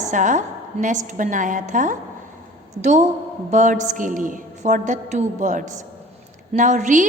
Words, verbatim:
सा नेस्ट बनाया था दो बर्ड्स के लिए, for the two birds. Now read